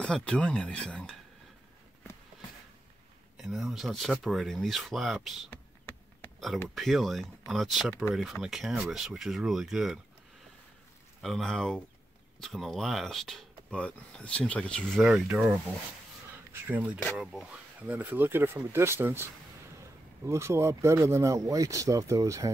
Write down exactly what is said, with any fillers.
it's not doing anything. You know, it's not separating. These flaps that are peeling are not separating from the canvas, which is really good. I don't know how it's going to last, but it seems like it's very durable, extremely durable. And then if you look at it from a distance, it looks a lot better than that white stuff that was hanging.